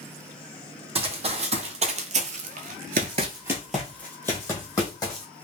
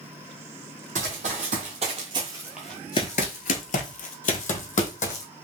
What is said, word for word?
(no speech)